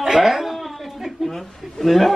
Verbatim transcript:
Bán.